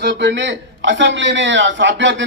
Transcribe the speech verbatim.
సభ్యుని అసెంబ్లీని అభ్యర్థిని